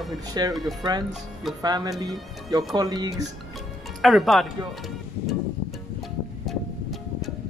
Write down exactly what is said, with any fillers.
Share it with your friends, your family, your colleagues, everybody. Your